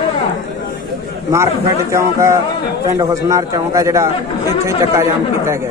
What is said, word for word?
मार्कफेड चौक पिंड हुसनार चौक है जिहड़ा इत्थे चक्का जाम किया गया।